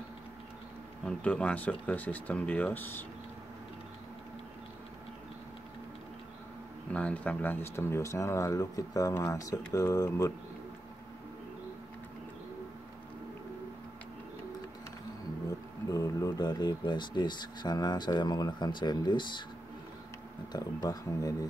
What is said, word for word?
untuk masuk ke sistem BIOS. Nah, ini tampilan sistem BIOSnya. Lalu kita masuk ke boot. Boot dulu dari flash disk. Sana saya menggunakan SanDisk, kita ubah menjadi